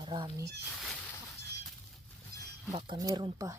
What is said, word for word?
Marami. Baka meron pa.